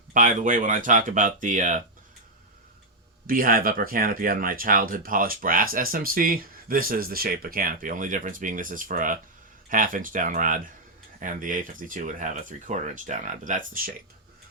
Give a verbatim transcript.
By the way, when I talk about the uh, Beehive upper canopy on my childhood polished brass S M C, this is the shape of canopy. Only difference being this is for a half inch down rod, and the A fifty-two would have a three quarter inch down rod, but that's the shape.